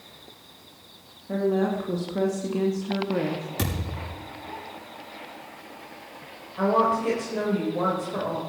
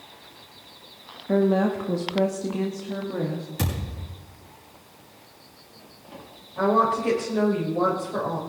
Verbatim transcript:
Her left was pressed against her breast. I want to get to know you once for all.